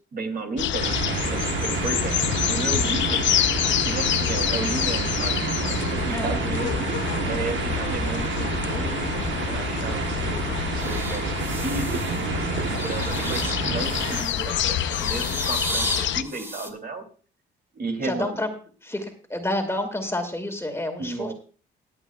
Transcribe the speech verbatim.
bem maluca, super importante. O meu livro, se você quiser, é o livro, sabe? É ficar lembrando que eu achar mesmo com a frente aqui deitado nela. E já dá um, tra... Fica... dá, dá um cansaço, é isso? É um esforço?